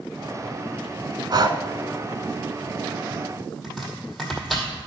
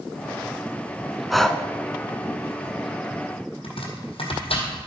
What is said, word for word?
(no speech)